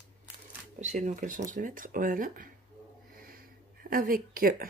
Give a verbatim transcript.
Je sais dans quel sens le mettre. Voilà. Avec